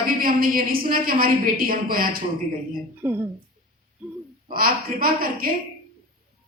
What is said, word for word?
कभी भी हमने ये नहीं सुना कि हमारी बेटी हमको यहाँ छोड़ के गई है। तो आप कृपा करके